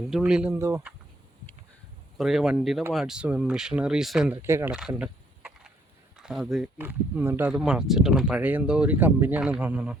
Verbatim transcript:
അതിൻ്റെ ഉള്ളിലെന്തോ കുറേ വണ്ടിയുടെ പാർട്സും മെഷീനറീസും എന്തൊക്കെയോ കിടക്കുന്നുണ്ട്. അത് എന്നിട്ട് അത് മറച്ചിട്ടാണ്. പഴയ എന്തോ ഒരു കമ്പനിയാണ് തോന്നണം.